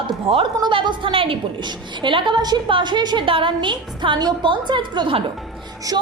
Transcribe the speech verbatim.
ভর কোনো ব্যবস্থা নেয়নি পুলিশ। এলাকাবাসীর পাশে এসে দাঁড়াননি স্থানীয় পঞ্চায়েত প্রধানও।